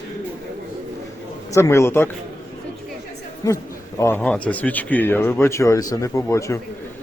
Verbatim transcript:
Це мило, так? Свічки. Ну, ага, це свічки, я вибачаюся, не побачив.